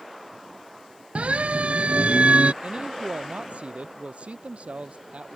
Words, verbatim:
Any who are not seated will seat themselves at